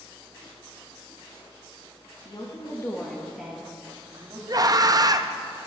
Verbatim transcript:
You open the door and the bed is